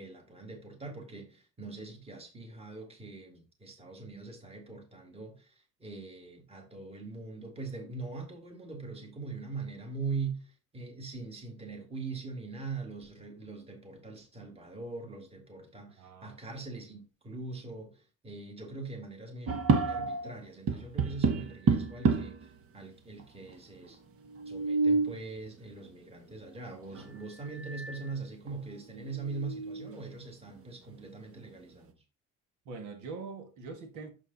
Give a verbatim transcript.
la puedan deportar, porque no sé si te has fijado que Estados Unidos está deportando eh, a todo el mundo, pues de- no a todo el mundo, pero sí como de una manera muy, eh, sin, sin tener juicio ni nada, los, re- los deporta a El Salvador, los deporta a Ah, cárceles incluso, eh, yo creo que de maneras muy arbitrarias. Entonces yo creo que ese es como el riesgo al que, al el que se someten pues eh, los migrantes allá. ¿Vos, vos también tenés personas así como que estén en esa misma situación o ellos están pues completamente legalizados? bueno, yo, yo sí tengo